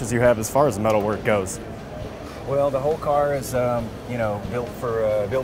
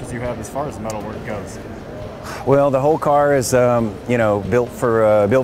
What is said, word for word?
You have as far as metalwork goes? Well, the whole car is, um, you know, built for uh, built.